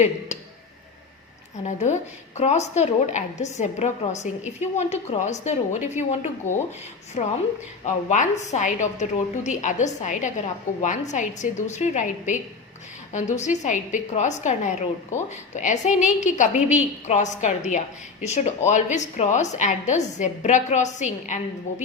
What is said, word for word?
did. Another, cross the road at the zebra crossing. If you want to cross the road, if you want to go from uh, one side of the road to the other side, अगर आपको one side से दूसरी right पे दूसरी side पे cross करना है road को, तो ऐसा ही नहीं कि कभी भी क्रॉस कर दिया. You should always cross at the zebra crossing, and वो भी